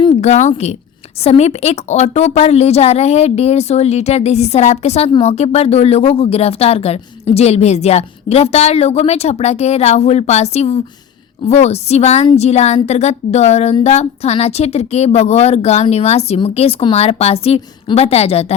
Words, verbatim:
गांव के समीप एक ऑटो पर ले जा रहे डेढ़ सौ लीटर देसी शराब के साथ मौके पर दो लोगों को गिरफ्तार कर जेल भेज दिया। गिरफ्तार लोगों में छपरा के राहुल पासी वो सिवान जिला अंतर्गत दौरंदा थाना क्षेत्र के बगौर गांव निवासी मुकेश कुमार पासी बताया जाता है।